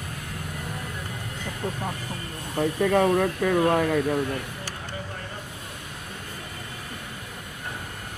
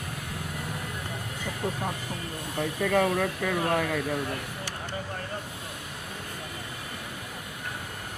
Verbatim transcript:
सबको साथ होंगे। पैसे का उलट पेड़ हुआ है इधर उधर।